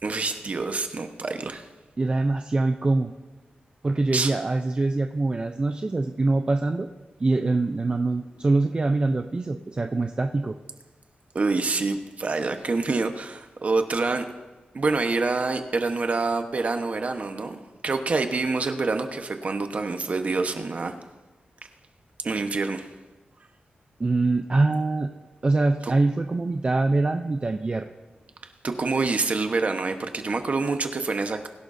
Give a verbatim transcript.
Uy, Dios, no baila. Y era demasiado incómodo. Porque yo decía, a veces yo decía como buenas noches, así que uno va pasando y el, el man solo se quedaba mirando al piso, o sea, como estático. Uy, sí, baila, qué mío. Otra, bueno, ahí era, era, no era verano, verano, ¿no? Creo que ahí vivimos el verano que fue cuando también fue Dios una, un infierno. Mm, ah, o sea, ¿Tú, ahí fue como mitad verano, mitad invierno. tú cómo viste el verano ahí? Porque yo me acuerdo mucho que fue en esa,